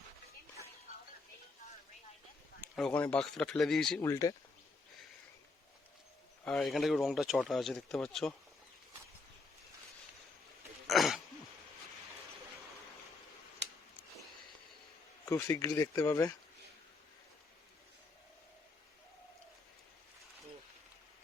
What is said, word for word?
আর ওখানে বাক্সটা ফেলে দিয়েছি উল্টে। আর এখানে রংটা চটা আছে দেখতে পাচ্ছ। খুব শীঘ্রই দেখতে পাবে।